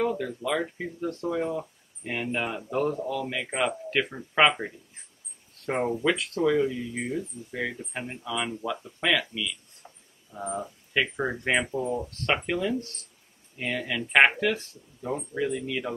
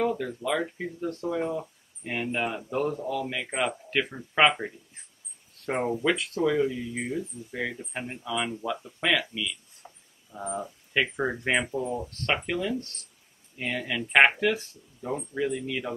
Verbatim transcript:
There's large pieces of soil, and uh, those all make up different properties. So which soil you use is very dependent on what the plant needs. Uh, take, for example, succulents and, and cactus don't really need a